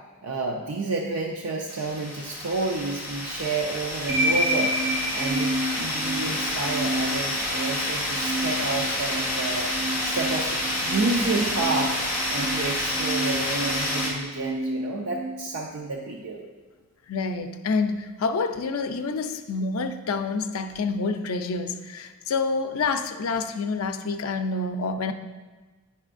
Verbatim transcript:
Uh, these adventures turn into stories we share over and over, and we, we inspire others also to step off and uh, step off the usual path and to explore the hidden gems. You know, that's something that we do. Right. And how about, you know, even the small towns that can hold treasures? So last last you know last week and uh, when